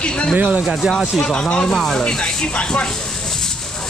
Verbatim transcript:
没有人敢叫他起床，他会骂人。